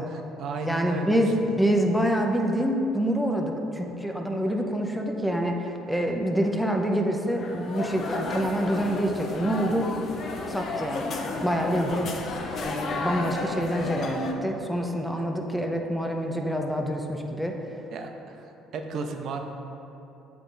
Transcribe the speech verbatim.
Aynen Yani öyle. biz biz bayağı bildiğin dumura uğradık. Çünkü adam öyle bir konuşuyordu ki yani e, biz dedik herhalde gelirse bu şey yani tamamen düzen değişecek. Ne oldu? Sattı yani. Bayağı bildiğin e, bambaşka şeyler cereyan etti. Sonrasında anladık ki evet Muharrem İnce biraz daha dürüstmüş gibi. Ya hep klasik Muharrem